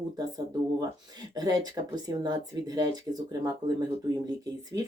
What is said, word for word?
капуста садова, гречка посівна, цвіт гречки, зокрема, коли ми готуємо ліки і світ.